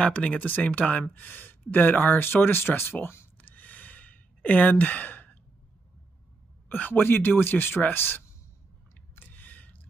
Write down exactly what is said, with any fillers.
happening at the same time that are sort of stressful. And what do you do with your stress?